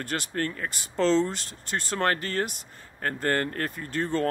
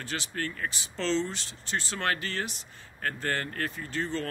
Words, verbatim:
just being exposed to some ideas, and then if you do go on